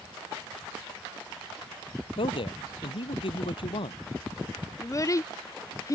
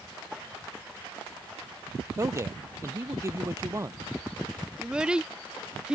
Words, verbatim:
Go there, and he will give you what you want. You ready?